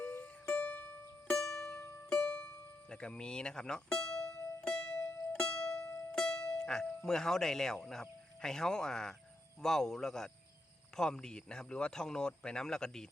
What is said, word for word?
แล้วก็มีนะครับเนาะอ่ะเมื่อเฮาได้แล้วนะครับให้เฮาอ่าเว้าแล้วก็พร้อมดีดนะครับหรือว่าท่องโน้ตไปน้ำแล้วก็ดีด